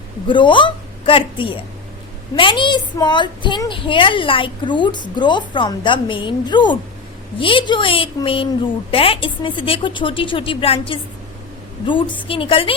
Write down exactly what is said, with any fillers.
Grow करती है। Many small thin hair like roots grow from the main root। ये जो एक मेन रूट है इसमें से देखो छोटी छोटी ब्रांचेस रूट्स की निकल रही